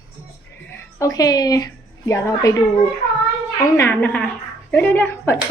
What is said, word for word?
โอเคเดี๋ยวเราไปดูห้องน้ำนะคะเดี๋ยวเดี๋ยวเดี๋ยวเปิด